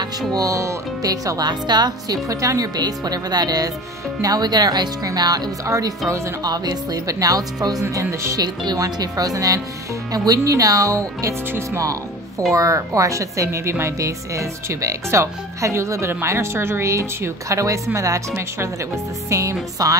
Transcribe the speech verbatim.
actual baked Alaska. So you put down your base, whatever that is. Now we get our ice cream out. It was already frozen, obviously, but now it's frozen in the shape that we want it to be frozen in. And wouldn't you know, it's too small for, or I should say maybe my base is too big. So I had to do a little bit of minor surgery to cut away some of that to make sure that it was the same size.